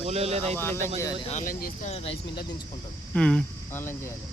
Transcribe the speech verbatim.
రైతులు ఆన్లైన్ చేస్తే rice mill దించుకుంటారు. Online చేయాలి.